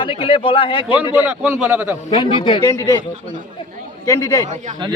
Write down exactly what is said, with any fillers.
के लिए बोला है। कौन बोला? कौन बोला बताओ? Candidate candidate candidate